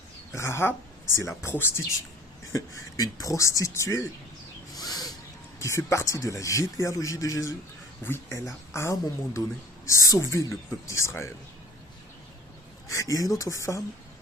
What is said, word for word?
Rahab, c'est la prostituée. Une prostituée qui fait partie de la généalogie de Jésus. Oui, elle a, à un moment donné, sauvé le peuple d'Israël. Il y a une autre femme